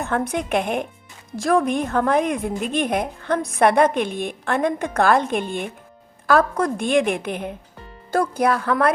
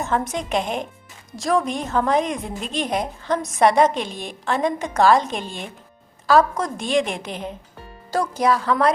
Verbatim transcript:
हमसे कहे, जो भी हमारी जिंदगी है हम सदा के लिए, अनंत काल के लिए आपको दिए देते हैं, तो क्या हमारे